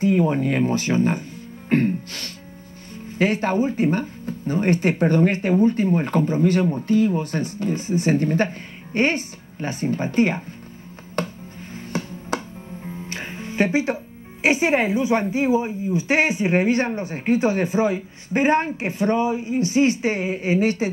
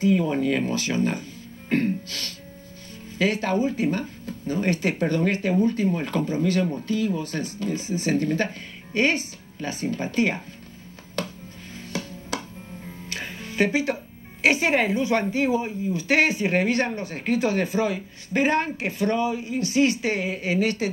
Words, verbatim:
afectivo ni emocional. Esta última, ¿no? este, perdón, este último, el compromiso emotivo, sen sentimental, es la simpatía. Repito, ese era el uso antiguo, y ustedes, si revisan los escritos de Freud, verán que Freud insiste en este